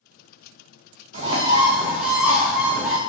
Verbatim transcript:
(no speech)